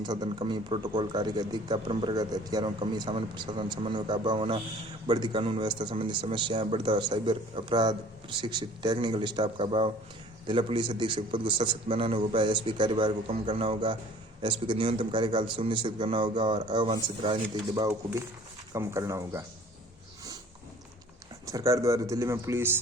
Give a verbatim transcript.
संसाधन कमी, प्रोटोकॉल कार्य की अधिकता, परंपरागत हथियारों कमी, सामान्य प्रशासन समन्वय का अभाव होना, बढ़ती कानून व्यवस्था संबंधी समस्याएं, बढ़ता साइबर अपराध, प्रशिक्षित टेक्निकल स्टाफ का अभाव, जिला पुलिस अधीक्षक पद को सशक्त बनाने के उपाय, एसपी कार्यभार को कम करना होगा, एसपी का न्यूनतम कार्यकाल सुनिश्चित करना होगा और अवांछित राजनीतिक दबाव को भी कम करना होगा। सरकार द्वारा दिल्ली में पुलिस